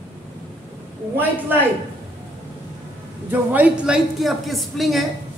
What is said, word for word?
white light, जो white light की आपकी स्प्लिंग है